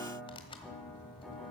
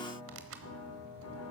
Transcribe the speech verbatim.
(no speech)